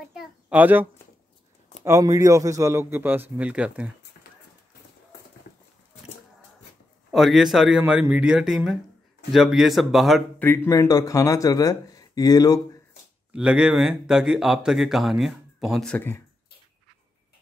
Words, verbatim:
आ जाओ, आओ media office वालों के पास मिल के आते हैं। और ये सारी हमारी मीडिया टीम है। जब ये सब बाहर ट्रीटमेंट और खाना चल रहा है, ये लोग लगे हुए हैं ताकि आप तक ये कहानियाँ पहुँच सकें।